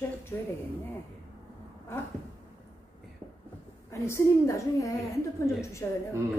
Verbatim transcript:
줘야 되겠네. 아, 아니 스님 나중에 핸드폰 좀 예. 주셔야 돼요. 음.